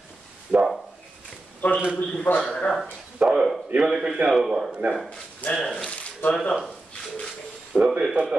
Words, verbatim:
Da. To ще пуски пака, така? Да, бе. Има ли причина за това? Няма. Не, не, не. То е то. Zato je to to.